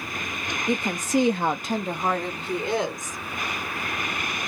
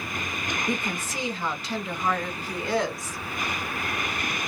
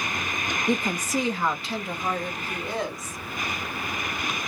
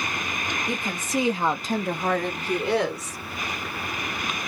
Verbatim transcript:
You can see how tender-hearted he is.